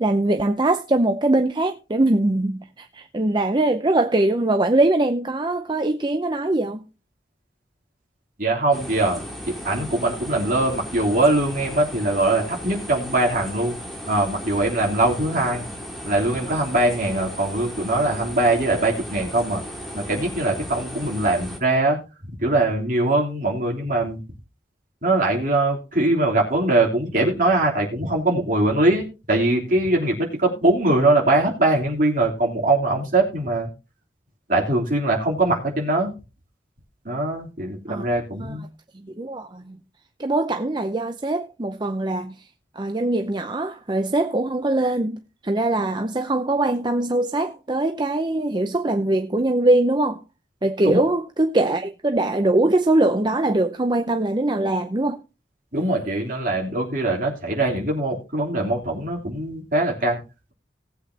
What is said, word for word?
làm việc làm task cho một cái bên khác để mình làm cái này rất là kỳ luôn. Và quản lý bên em có có ý kiến, có nói gì không? Dạ không chị à, chị ảnh cũng anh cũng làm lơ, mặc dù á, lương em á, thì là gọi là thấp nhất trong ba thằng luôn. À, mặc dù em làm lâu thứ hai là lương em có hai mươi ba ngàn à, còn lương tụi nó là hai mươi ba với lại ba mươi ngàn không à. Mà cảm giác như là cái công của mình làm ra á, kiểu là nhiều hơn mọi người, nhưng mà nó lại uh, khi mà gặp vấn đề cũng chả biết nói ai, tại cũng không có một người quản lý. Tại vì cái doanh nghiệp nó chỉ có bốn người thôi, là ba hết ba nhân viên rồi, còn một ông là ông sếp, nhưng mà lại thường xuyên lại không có mặt ở trên đó đó, thì làm à, ra cũng à, hiểu rồi. Cái bối cảnh là do sếp một phần là uh, doanh nghiệp nhỏ rồi sếp cũng không có lên, thành ra là ông sẽ không có quan tâm sâu sắc tới cái hiệu suất làm việc của nhân viên, đúng không? Rồi kiểu đúng. cứ kệ, cứ đạt đủ cái số lượng đó là được, không quan tâm là đứa nào làm, đúng không? Đúng rồi chị, nó là đôi khi là nó xảy ra những cái mô, cái vấn đề mâu thuẫn nó cũng khá là căng.